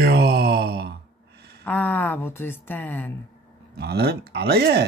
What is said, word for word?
Ja. A, bo tu jest ten. Ale, ale jest.